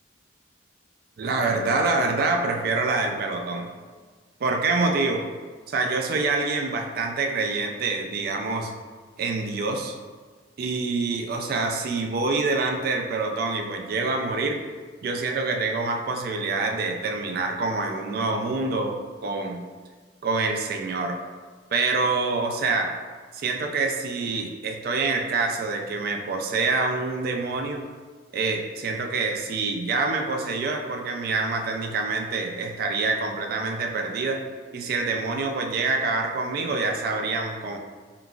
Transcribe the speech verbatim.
La verdad, la verdad, prefiero la del pelotón. ¿Por qué motivo? O sea, yo soy alguien bastante creyente, digamos, en Dios. Y, o sea, si voy delante del pelotón y pues llego a morir, yo siento que tengo más posibilidades de terminar como en un nuevo mundo con, con el Señor. Pero, o sea, siento que si estoy en el caso de que me posea un demonio, eh, siento que si ya me poseyó es porque mi alma técnicamente estaría completamente perdida. Y si el demonio pues llega a acabar conmigo, ya sabríamos cómo.